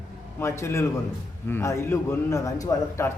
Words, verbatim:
మా చెల్లెలు కొను ఆ ఇల్లు కొన్న కానీ వాళ్ళకి